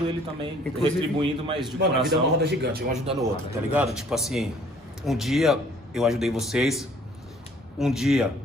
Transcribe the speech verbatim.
ele também inclusive, retribuindo, mas de mano, coração. A vida é uma roda gigante, um ajudando o outro, tá ligado? Tipo assim, um dia eu ajudei vocês, um dia